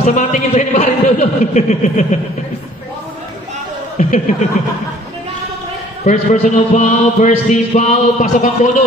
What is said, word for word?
Semating itu kemarin dulu. First personal foul, first team foul, pasokan Bono.